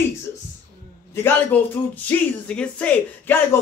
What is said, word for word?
Jesus. You got to go through Jesus to get saved. You got to go